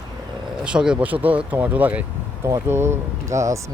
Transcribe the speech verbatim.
শখের বশত টমেটো লাগাই, টমেটো গাছ